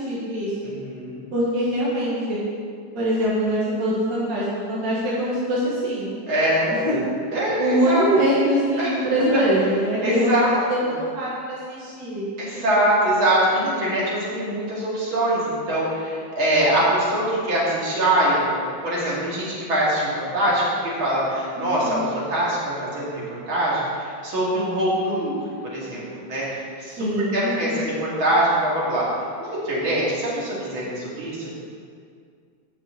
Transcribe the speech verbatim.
sentido isso, porque realmente, por exemplo, né, você falou do Fantástico, o Fantástico é como se fosse assim É, é, o único exato. meio, assim, brasileiro, né, que a gente não tem Exato. contato pra assistir. Exato, exato. E na internet você tem muitas opções, então, eh, a pessoa que quer assistir, ai, por exemplo, tem gente que vai assistir o Fantástico, porque fala: "Nossa, o Uhum. Fantástico vai fazer uma reportagem sobre o roubo do Louvre", por exemplo, né. "Super Sim. quero ver essa reportagem, blá blá blá". Na internet, se a pessoa quiser ver sobre isso